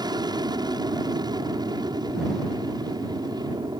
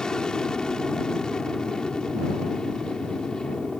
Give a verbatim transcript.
(no speech)